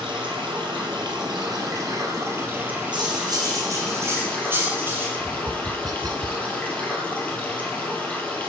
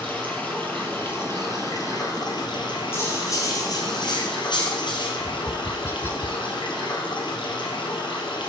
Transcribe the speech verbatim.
(no speech)